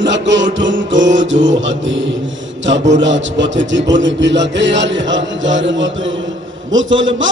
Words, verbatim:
না কঠিন অজুহাতে যাব রাজপথে জীবন বিলাতে আলী হামজার মতো মুসলমান